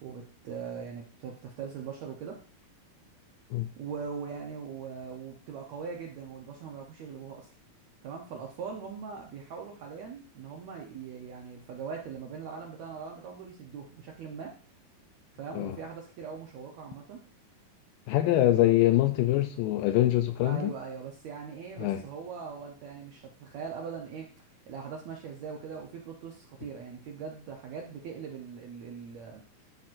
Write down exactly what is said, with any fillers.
وبت يعني بتفترس البشر وكده. مم. و- ويعني و- وبتبقى قويه جدا والبشر ما بيعرفوش يغلبوها اصلا. تمام. فالاطفال هم بيحاولوا حاليا ان هم ي- يعني الفجوات اللي ما بين العالم بتاعنا والعالم بتاعهم دول يسدوها بشكل ما. فاهم. اه، وفي احداث كتير قوي مشوقه عامه. حاجة زي مالتي فيرس وافنجرز والكلام ده. ايوه ايوه بس يعني ايه، بس ايوه. هو هو انت يعني مش هتتخيل ابدا ايه الاحداث ماشيه ازاي وكده. وفي بلوت تويست خطيره يعني، في بجد حاجات بتقلب ال ال ال